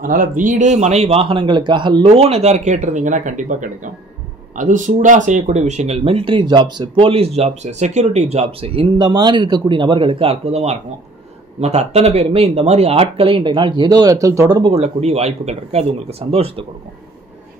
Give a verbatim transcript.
அதனால் வீடு மனை வாகனங்களுக்காக லோன் எதாவது கேட்டிருந்தீங்கன்னா கண்டிப்பாக கிடைக்கும். அது சூடாக செய்யக்கூடிய விஷயங்கள், military jobs, police jobs, security jobs, இந்த மாதிரி இருக்கக்கூடிய நபர்களுக்கு அற்புதமாக இருக்கும். மற்ற அத்தனை பேருமே இந்த மாதிரி ஆட்களை இன்றைய நாள் ஏதோ இடத்தில் தொடர்பு கொள்ளக்கூடிய வாய்ப்புகள் இருக்குது. அது உங்களுக்கு சந்தோஷத்தை கொடுக்கும்.